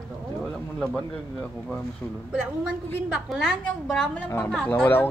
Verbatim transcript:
Di wala mo laban kag ako pa masulod. Wala mo man ko ginbaklan, yung bramo lang pamata. Wala